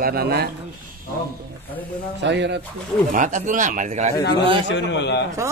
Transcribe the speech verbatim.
Karena sayur mata tuh nama dikasih nama.